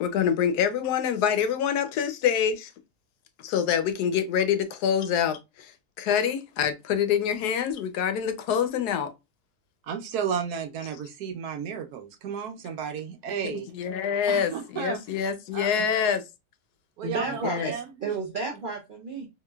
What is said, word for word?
We're going to bring everyone, invite everyone up to the stage so that we can get ready to close out. Cuddy, I put it in your hands regarding the closing out. I'm still on the gonna receive my miracles. Come on, somebody. Hey. Yes, yes, yes, yes. Well, y'all that know, part, man. It was that part for me.